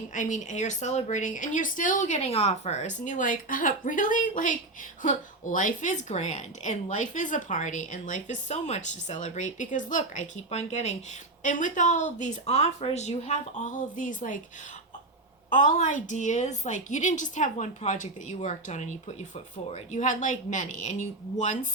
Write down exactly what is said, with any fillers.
I mean, you're celebrating and you're still getting offers and you're like, uh, really? Like, life is grand and life is a party and life is so much to celebrate because look, I keep on getting. And with all of these offers, you have all of these like, all ideas. Like, you didn't just have one project that you worked on and you put your foot forward. You had like many, and you once